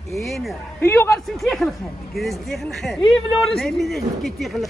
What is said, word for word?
انا هي غير سيتي يخلخها كريستي يخلخها اي بلورس ما يمديش كي تيخلخ